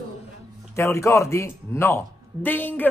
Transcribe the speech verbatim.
Te lo ricordi? No. Ding!